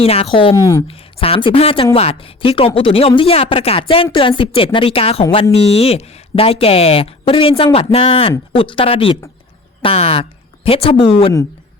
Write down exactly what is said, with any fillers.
มีนาคมสามสิบห้าจังหวัดที่กรมอุตุนิยมวิทยาประกาศแจ้งเตือน สิบเจ็ดนาฬิกาของวันนี้ได้แก่บริเวณจังหวัดน่านอุตรดิตถ์ตากเพชรบูรณ์